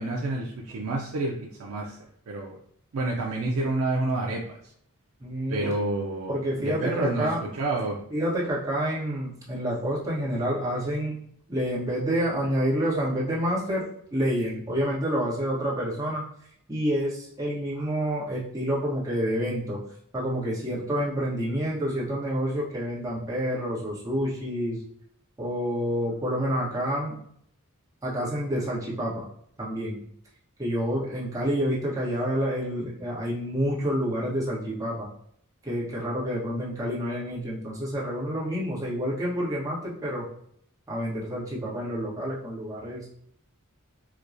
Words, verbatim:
hacen el Sushi Master y el Pizza Master, pero bueno, también hicieron una vez uno de arepas, mm, pero porque fíjate que acá, no he escuchado. Fíjate que acá en, en la costa en general hacen, le, en vez de añadirle, o sea, en vez de Master, Legend, obviamente lo hace otra persona y es el mismo estilo como que de evento, o sea, como que ciertos emprendimientos, ciertos negocios que vendan perros o sushis, o por lo menos acá, acá hacen de salchipapa también. Que yo en Cali yo he visto que allá el- el- hay muchos lugares de salchipapa. Que, que raro que de pronto en Cali no hayan hecho. Entonces se reúnen los mismos, o sea, igual que en Burger Master, pero a vender salchipapa en los locales con lugares